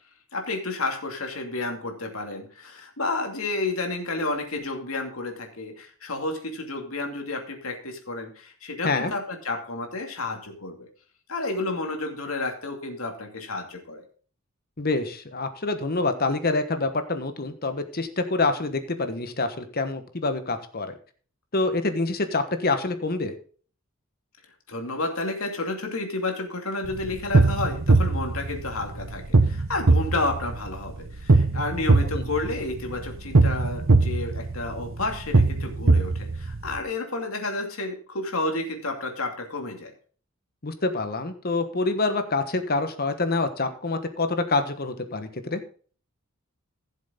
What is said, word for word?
আপনি একটু শ্বাস-প্রশ্বাসের ব্যায়াম করতে পারেন বা যে ইদানিংকালে অনেকে যোগব্যায়াম করে থাকে। সহজ কিছু যোগব্যায়াম যদি আপনি প্র্যাকটিস করেন, সেটাও হ্যাঁ, কিন্তু আপনার চাপ কমাতে সাহায্য করবে। আর এগুলো মনোযোগ ধরে রাখতেও কিন্তু আপনাকে সাহায্য করে। বেশ। আসলে ধন্যবাদ। তালিকা দেখার ব্যাপারটা নতুন। তবে চেষ্টা করে আসলে দেখতে পারি জিনিসটা আসলে কেমন কিভাবে কাজ করে। তো এতে দিন শেষে চাপটা কি আসলে কমবে? ধন্যবাদ তালিকায় ছোট, ছোট ইতিবাচক ঘটনা যদি লিখে রাখা হয়, তখন মনটা কিন্তু হালকা থাকে। আর ঘুমটাও আপনার ভালো হবে। আর নিয়মিত হুম। করলে ইতিবাচক চিন্তা যে একটা অভ্যাস, সেটা কিন্তু গড়ে ওঠে। আর এর ফলে দেখা যাচ্ছে খুব সহজেই কিন্তু আপনার চাপটা কমে যায়। বুঝতে পারলাম। তো পরিবার বা কাছের কারো সহায়তা নেওয়া চাপ কমাতে কতটা কার্যকর হতে পারে এক্ষেত্রে?